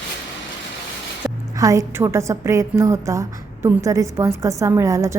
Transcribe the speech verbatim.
हा एक छोटासा प्रयत्न होता. तुमचा रिस्पॉन्स कसा मिळाला